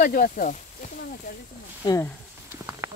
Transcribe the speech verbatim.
가져왔어. 조그만 거 잘렸구나. 예.